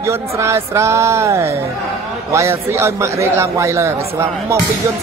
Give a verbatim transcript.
ยนต์สลายสลาย vài xí ơi mẹ rệt làm vài lời phải sửa mong cái